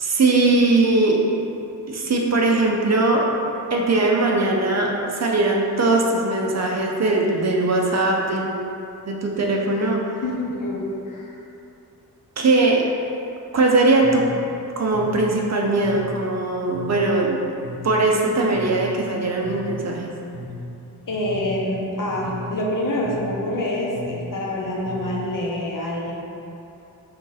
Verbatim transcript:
Si, si por ejemplo el día de mañana salieran todos tus mensajes del, del WhatsApp, de, de tu teléfono, ¿qué, cuál sería tu como principal miedo? Como, bueno, por eso temería de que salieran mis mensajes. Eh, ah, lo primero que se me ocurre es estar hablando mal de alguien.